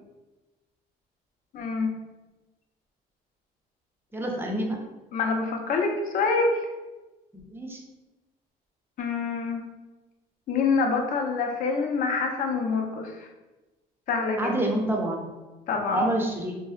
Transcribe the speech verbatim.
مم. يلا اسأليني بقى. ما انا بفكر لك في سؤال. ماشي. مم. مين بطل فيلم حسن ومرقص؟ سهلة عادل جدا. امام طبعا. طبعا. عمر الشريف.